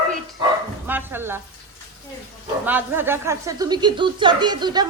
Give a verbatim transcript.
মাশাআল্লাহ মাছ ভাজা খাচ্ছে। তুমি কি দুধ চা দিয়ে দুইটা